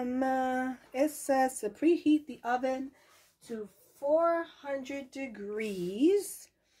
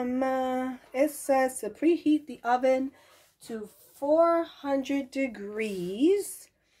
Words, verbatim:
Um, uh, it says to preheat the oven to four hundred degrees